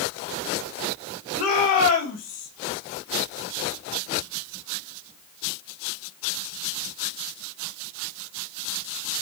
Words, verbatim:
Loose!